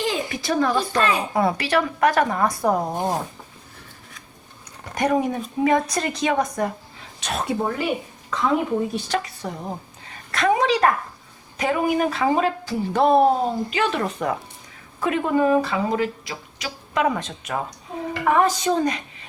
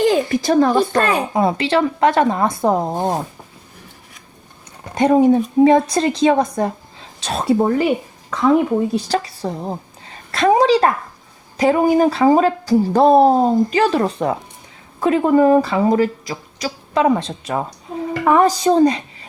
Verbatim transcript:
비쳐나갔어. 어, 삐져, 빠져나왔어. 대롱이는 며칠을 기어갔어요. 저기 멀리 강이 보이기 시작했어요. 강물이다! 대롱이는 강물에 붕덩 뛰어들었어요. 그리고는 강물을 쭉쭉 빨아 마셨죠. 아, 시원해.